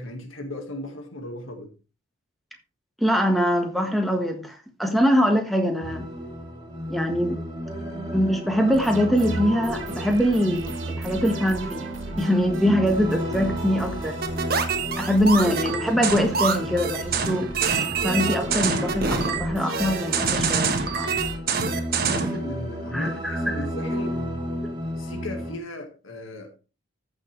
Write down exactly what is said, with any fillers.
يعني انت تحبي اصلا البحر الاحمر ولا البحر الابيض؟ لا، انا البحر الابيض. اصلا انا هقول لك حاجه، انا يعني مش بحب الحاجات اللي فيها، بحب ال- الحاجات الفانسي. يعني دي حاجات بتاتراكتني اكتر. احب ان يعني بحب اجواء الساحل كده، بحسه فانسي اكتر من البحر الاحمر. البحر الاحمر ممتع شويه. انا بحس ان الساحل سيكا فيها آه،